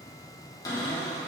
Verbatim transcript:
(no speech)